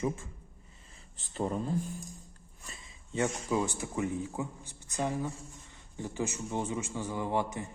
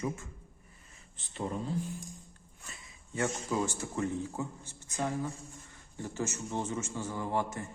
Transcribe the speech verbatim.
в сторону. Я купив ось таку лійку спеціально, для того, щоб було зручно заливати